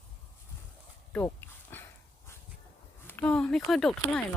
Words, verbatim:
ดกก็ไม่ค่อยดกเท่าไหร่หรอก